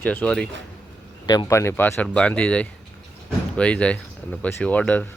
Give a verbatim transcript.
છે સોરી ટેમ્પાની પાછળ બાંધી જાય વહી જાય અને પછી ઓર્ડર